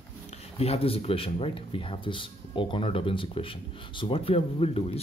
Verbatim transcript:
We have this equation, right? We have this O'Connor-Dobbins equation. So what we will do is